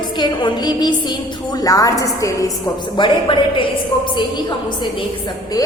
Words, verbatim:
can only be seen through large telescopes. बड़े बड़े telescope से ही हम उसे देख सकते